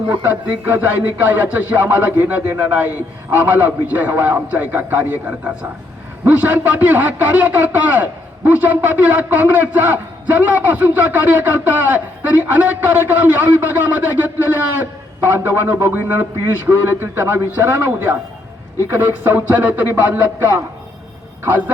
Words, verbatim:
मोठा दिग्गज आहे नि काय याच्याशी आम्हाला घेणं देणं नाही. आम्हाला विजय हवाय आमच्या एका कार्यकर्त्याचा. भूषण पाटील हा कार्यकर्ता आहे. भूषण पाटील हा काँग्रेसचा जन्मापासूनचा कार्यकर्ता आहे. तरी अनेक कार्यक्रम या विभागामध्ये घेतलेले आहेत. बांधवांनो बघून पियुष गोयल येतील, त्यांना विचारा ना उद्या इकडे एक शौचालय तरी बांधलं का? खासदार